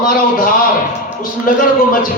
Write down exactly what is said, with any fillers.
हमारा उद्धार उस नगर को मच